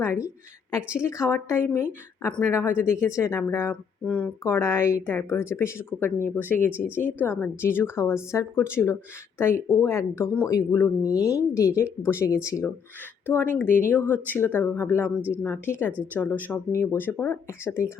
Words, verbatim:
পারি। অ্যাকচুয়ালি খাওয়ার টাইমে আপনারা হয়তো দেখেছেন আমরা কড়াই তারপর হচ্ছে প্রেশার কুকার নিয়ে বসে গেছি। যেহেতু আমার জিজু খাওয়া সার্ভ করছিল তাই ও একদম ওইগুলো নিয়েই ডিরেক্ট বসে গেছিলো। তো অনেক দেরিও হচ্ছিল, তারপর ভাবলাম যে না ঠিক আছে চলো সব নিয়ে বসে পড়ো, একসাথেই